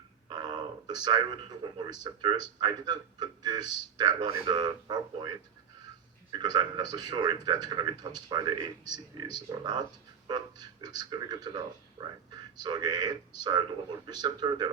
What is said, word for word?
uh, the siloed hormone receptors. I didn't put this that one in the PowerPoint because I'm not so sure if that's going to be touched by the A C Ps or not, but it's going to be good to know, right? So again, siloed hormone receptor that